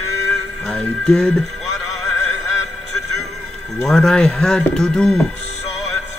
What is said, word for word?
I did what I had to do. What I had to do.